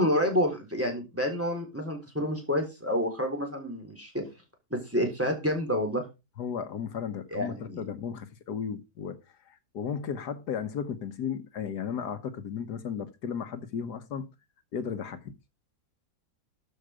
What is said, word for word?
من قريب هو ف يعني باين إن هو مثلًا تصويره مش كويس أو إخراجه مثلًا مش كده، بس إفيهات جامدة والله. هو هم فعلًا د هم التلاتة يعني دمهم خفيف أوي و وممكن حتى يعني سيبك من التمثيل آآ يعني أنا أعتقد إن أنت مثلًا لو بتتكلم مع حد فيهم أصلًا يقدر يضحّكك.